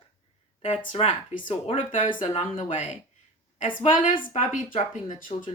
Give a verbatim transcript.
That's right. We saw all of those along the way, as well as Bubby dropping the children